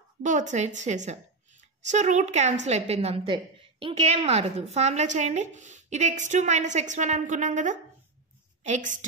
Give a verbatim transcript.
Both sides చేసా. So root cancel అయిపోయింది అంతే, ఇంకేం మారదు. ఫార్ములా చేయండి. ఇది X two minus X one అనుకున్నాం కదా, ఎక్స్